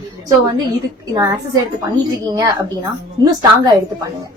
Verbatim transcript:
So வந்து இதுக்கு ஆக்சசைஸ் எடுத்து பண்ணிட்டு இருக்கீங்க அப்படின்னா இன்னும் ஸ்ட்ராங்கா எடுத்து பண்ணுங்க.